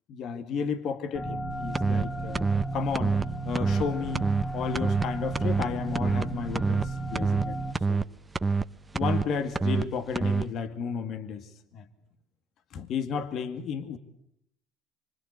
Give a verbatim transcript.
Yeah, I really pocketed him. He's like, uh, come on, uh, show me all your kind of trick. I am all have my weapons blazing at you. So one player is really pocketed him is like Nuno Mendes, and he's not playing in